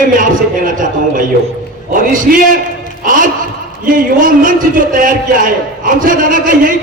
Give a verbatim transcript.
मैं आपसे कहना चाहता हूं भाइयों, और इसलिए आज ये युवा मंच जो तैयार किया है, हमसे दादा का यही